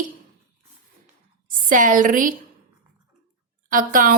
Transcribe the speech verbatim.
salary account